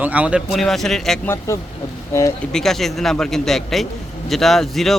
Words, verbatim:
এবং আমাদের পূর্ণিমা শাড়ির একমাত্র বিকাশ এজেন্ট নাম্বার কিন্তু একটাই, যেটা জিরো